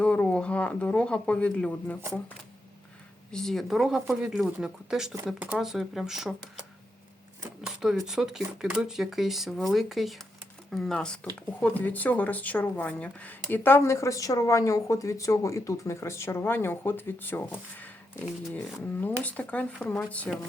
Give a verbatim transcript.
Дорога, дорога по відлюднику. Зі, дорога по відлюднику. Теж тут не показує, прям, що сто відсотків підуть в якийсь великий наступ. Уход від цього, розчарування. І там в них розчарування, уход від цього, і тут в них розчарування, уход від цього. І, ну, ось така інформація.